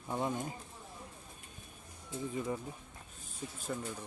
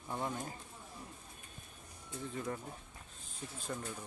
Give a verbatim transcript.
అలానే ఇది చూడండి సిక్స్ హండ్రెడ్